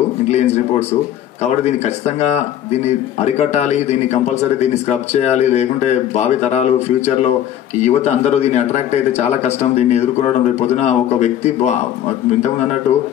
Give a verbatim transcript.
Intelligence reports. కాబట్టి దీన్ని ఖచ్చితంగా దీన్ని అరికట్టాలి, దీన్ని కంపల్సరీ దీన్ని స్క్రబ్ చేయాలి. లేకుంటే భావి తరాలు ఫ్యూచర్లో ఈ యువత అందరూ దీన్ని అట్రాక్ట్ అయితే చాలా కష్టం. దీన్ని ఎదుర్కొనడం రేపు పొద్దున ఒక వ్యక్తి ఇంతకుముందు అన్నట్టు